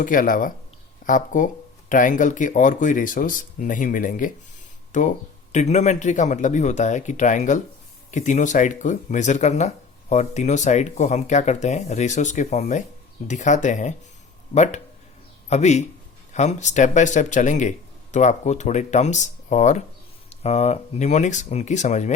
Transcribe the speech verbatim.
के अलावा आपको ट्रायंगल के और कोई रेशोज नहीं मिलेंगे। तो ट्रिग्नोमेट्री का मतलब ही होता है कि ट्रायंगल की तीनों साइड को मेजर करना, और तीनों साइड को हम क्या करते हैं, रेशोज के फॉर्म में दिखाते हैं। बट अभी हम स्टेप बाय स्टेप चलेंगे तो आपको थोड़े टर्म्स और निमोनिक्स उनकी समझ में